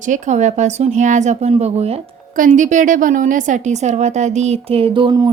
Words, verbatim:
चे खव्यापासून हे आज आपण बघूयात। कंदी पेढे बनवण्यासाठी सर्वात आधी इथे दोन